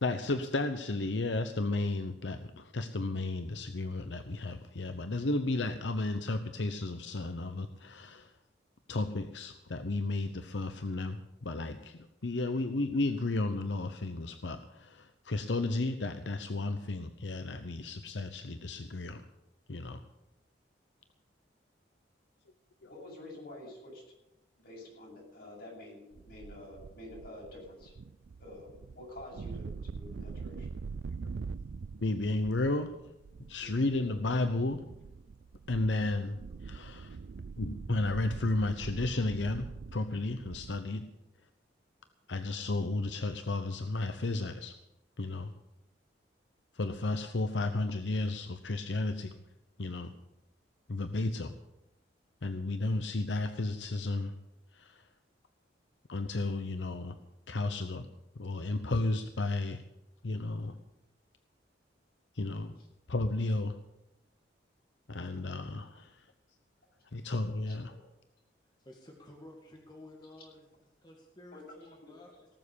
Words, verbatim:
Like substantially, yeah, that's the main like that's the main disagreement that we have. Yeah, but there's gonna be like other interpretations of certain other topics that we may differ from them. But like yeah, we, we, we agree on a lot of things, but Christology, that that's one thing, yeah, that we substantially disagree on, you know. What was the reason why you switched based upon uh, that main main uh, main uh, difference? Uh, what caused you to, to move in that direction? Me being real, just reading the Bible, and then when I read through my tradition again properly and studied, I just saw all the church fathers and Miaphysites, you know, for the first four, five hundred years of Christianity, you know, verbatim. And we don't see diaphysitism until, you know, Chalcedon, or imposed by, you know, you know, Pope Leo. And uh, he told me, yeah. What's the corruption going on?